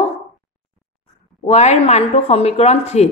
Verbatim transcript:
y ৰ মানটো সমীকৰণ থ্ৰী